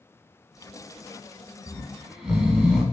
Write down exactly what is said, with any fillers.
(no speech)